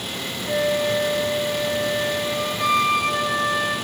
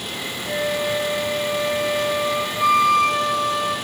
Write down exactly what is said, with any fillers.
(no speech)